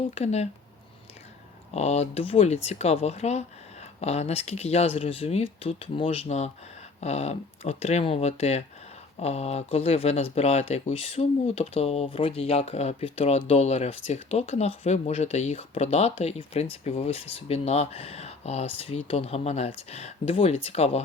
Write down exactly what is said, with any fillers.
Токени. Доволі цікава гра. Наскільки я зрозумів, тут можна отримувати, коли ви назбираєте якусь суму, тобто вроді як півтора долари в цих токенах, ви можете їх продати і в принципі вивести собі на свій тон-гаманець. Доволі цікава